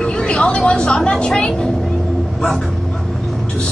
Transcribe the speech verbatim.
You the only ones on that train? Welcome.